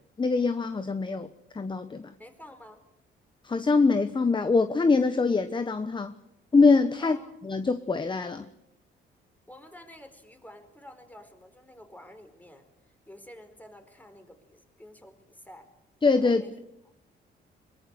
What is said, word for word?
那个烟花好像没有看到，对吧？没放吗？好像没放吧。我跨年的时候也在当趟，后面太晚了就回来了。我们在那个体育馆，不知道那叫什么，就那个馆里面，有些人在那看那个比冰球比赛。对对